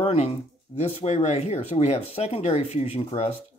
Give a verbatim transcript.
burning this way right here. So we have secondary fusion crust